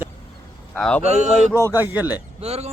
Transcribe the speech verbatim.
ആ വഴി ബ്ലോക്ക് ആക്കിക്കല്ലേ.